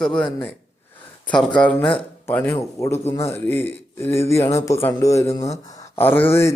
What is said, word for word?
ഇത്ര തന്നെ സർക്കാരിന് പണി കൊടുക്കുന്ന രീതിയാണ് ഇപ്പോൾ കണ്ടുവരുന്നത്. അർഹതയില്ല